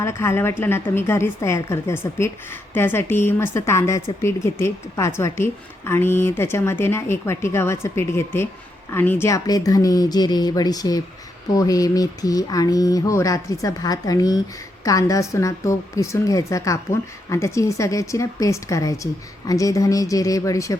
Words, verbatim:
मला खायला वाटलं ना तर मी घरीच तयार करते असं पीठ. त्यासाठी मस्त तांदळाचं पीठ घेते पाच वाटी आणि त्याच्यामध्ये ना एक वाटी गव्हाचं पीठ घेते आणि जे आपले धने, जिरे, बडीशेप, पोहे, मेथी आणि हो रात्रीचा भात आणि कांदा असतो ना तो किसून घ्यायचा कापून आणि त्याची ही सगळ्याची ना पेस्ट करायची. आणि जे धने, जिरे, बडीशेप,